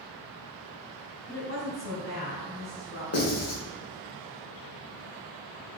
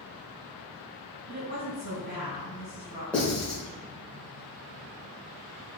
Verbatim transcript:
But it wasn't so bad, Missus Roberts.